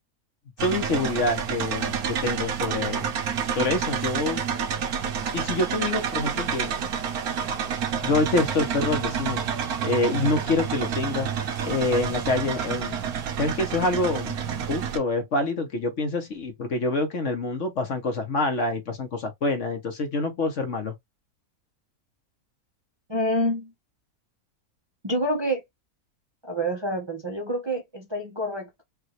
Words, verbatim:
Son inseguridades que, que tengo sobre, sobre eso. Yo, y si yo te digo, por ejemplo, que yo ahorita estoy perro al vecino, eh, y no quiero que lo tenga eh, en la calle. Eh, ¿crees que eso es algo justo? ¿Es válido que yo piense así? Porque yo veo que en el mundo pasan cosas malas y pasan cosas buenas, entonces yo no puedo ser malo. Mm, yo creo que, a ver, déjame pensar, yo creo que está incorrecto.